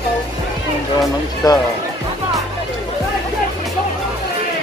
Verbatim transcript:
ng isda.